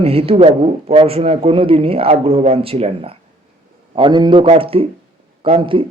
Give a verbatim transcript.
হিতুবাবু পড়াশোনায় কোনোদিনই আগ্রহবান ছিলেন না। অনিন্দ্য কার্তিক কান্তি